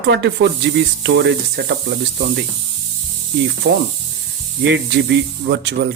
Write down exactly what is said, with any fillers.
Twenty four GB storage setup లభిస్తోంది. ఈ phone eight GB virtual